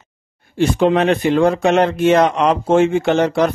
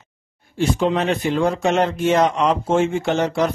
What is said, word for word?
इसको मैंने silver colour किया, आप कोई भी कलर कर